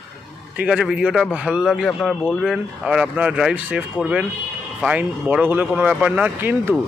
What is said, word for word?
ঠিক আছে, ভিডিওটা ভালো লাগলে আপনারা বলবেন, আর আপনারা ড্রাইভ সেফ করবেন। ফাইন বড় হলে কোনো ব্যাপার না, কিন্তু